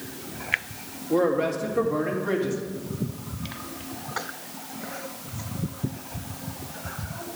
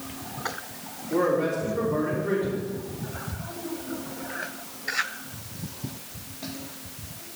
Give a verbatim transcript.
were arrested for burning bridges.